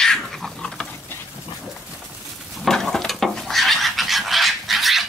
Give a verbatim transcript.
(no speech)